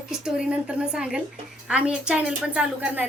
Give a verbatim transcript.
की स्टोरी नंतर न सांगेल. आम्ही एक चॅनल पण चालू करणार